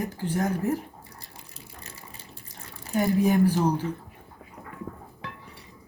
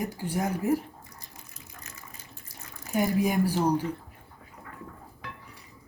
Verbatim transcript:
Evet, güzel bir terbiyemiz oldu.